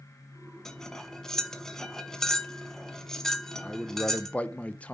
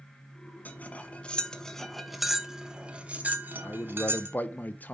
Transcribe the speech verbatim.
I would rather bite my tongue.